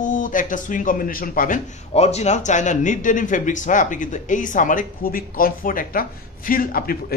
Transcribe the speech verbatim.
একটা swing combination পাবেন, original China NEET denim fabrics হয়। আপনি কিন্তু এই সামারে খুবই কমফোর্ট একটা ফিল আপনি